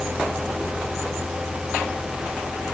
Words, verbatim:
(no speech)